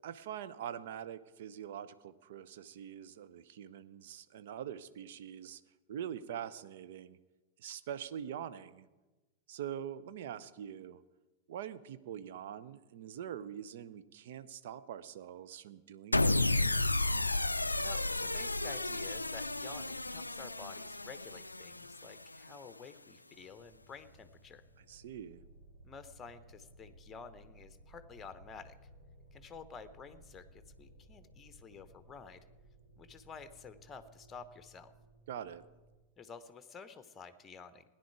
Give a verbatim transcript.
I find automatic physiological processes of the humans and other species really fascinating, especially yawning. So let me ask you, why do people yawn? And is there a reason we can't stop ourselves from doing it? Well, the basic idea is that yawning helps our bodies regulate things like how awake we feel and brain temperature. I see. Most scientists think yawning is partly automatic, controlled by brain circuits we can't easily override, which is why it's so tough to stop yourself. Got it. There's also a social side to yawning.